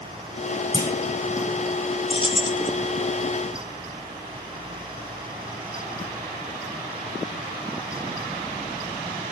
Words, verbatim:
(no speech)